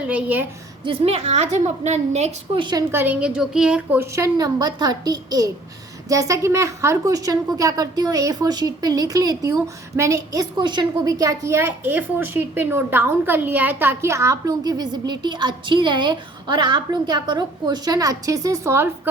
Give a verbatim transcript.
रही है, जिसमें आज हम अपना नेक्स्ट क्वेश्चन करेंगे जो कि है क्वेश्चन नंबर थर्टी एट। जैसा कि मैं हर क्वेश्चन को क्या करती हूँ ए फोर शीट पे लिख लेती हूँ, मैंने इस क्वेश्चन को भी क्या किया है ए फोर शीट पे नोट डाउन कर लिया है ताकि आप लोगों की विजिबिलिटी अच्छी रहे और आप लोग क्या करो क्वेश्चन अच्छे से सॉल्व